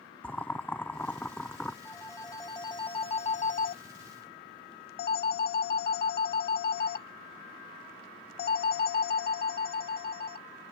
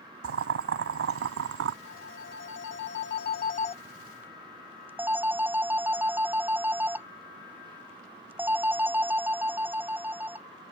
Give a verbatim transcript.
(no speech)